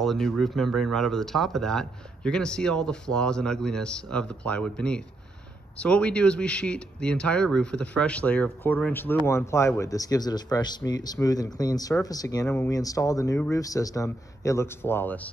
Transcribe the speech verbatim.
a new roof membrane right over the top of that, you're gonna see all the flaws and ugliness of the plywood beneath. So what we do is we sheet the entire roof with a fresh layer of quarter inch Luan plywood. This gives it a fresh, smooth and clean surface again, and when we install the new roof system, it looks flawless.